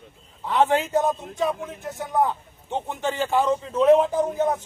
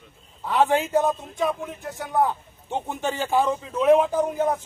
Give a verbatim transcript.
आजही त्याला तुमच्या पोलीस स्टेशनला तो कोणतरी एक आरोपी डोळे वाटारून गेला.